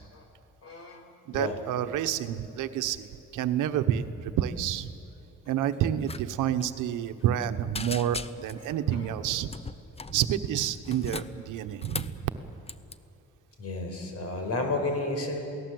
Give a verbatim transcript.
That uh, racing legacy can never be replaced. And I think it defines the brand more than anything else. Speed is in their D N A. Yes, uh, Lamborghini is